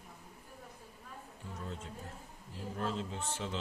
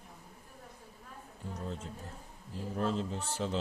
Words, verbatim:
Вроде бы. И вроде бы все